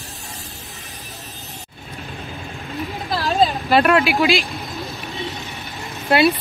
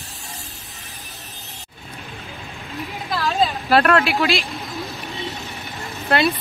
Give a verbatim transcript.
നടുറോട്ടിൽ കൂടി ഫ്രണ്ട്സ്